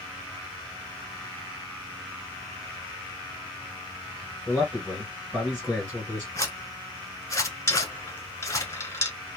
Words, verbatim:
Reluctantly, Bobby's glance went to his